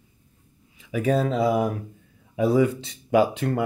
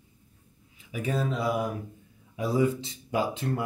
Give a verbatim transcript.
Again, um, I live t about two miles